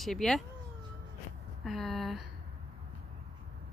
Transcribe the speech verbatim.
siebie.